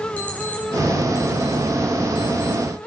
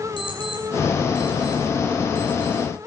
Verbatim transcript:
(no speech)